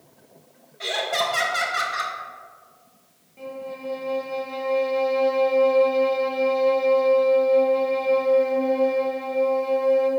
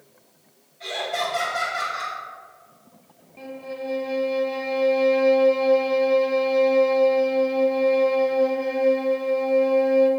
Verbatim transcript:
(no speech)